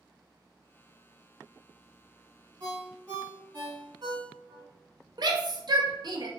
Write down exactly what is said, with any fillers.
Mister Peanut,